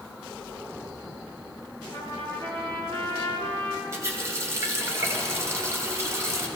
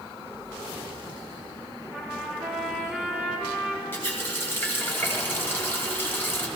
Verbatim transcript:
(no speech)